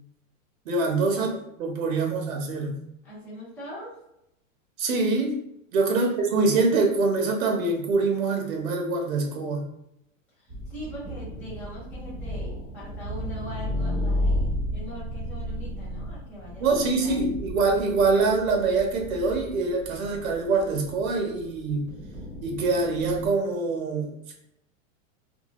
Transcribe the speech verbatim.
De baldosa lo podríamos hacer. ¿Hacemos todo? Sí, yo creo que es suficiente. Con eso también cubrimos el tema del guardaescoba. Sí, porque digamos que se te falta una o algo, ay, es mejor que eso ahorita, ¿no? A que vayas a No, sí, comprar. sí, igual, igual la, la medida que te doy, eh, alcanzas a sacar el guardaescoba y, y quedaría como